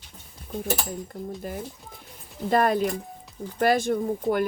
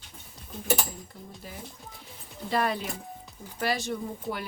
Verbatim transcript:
коротенька модель. Далі в бежевому кольорі